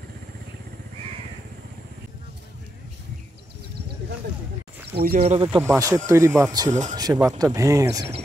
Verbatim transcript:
ওই জায়গাটাতে একটা বাঁশের তৈরি বাঁধ ছিল, সে বাঁধটা ভেঙে গেছে।